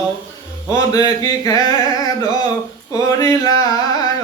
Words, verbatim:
ও দেখি খেদ করিলা